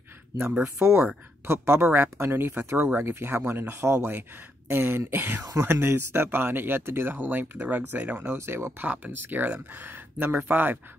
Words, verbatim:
Number four, put bubble wrap underneath a throw rug if you have one in the hallway. And when they step on it, you have to do the whole length of the rug so they don't know, so it will pop and scare them. Number five,